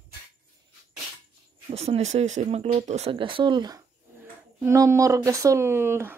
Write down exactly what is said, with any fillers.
Gusto ni Suy Suy magluto sa gasol. No more gasol.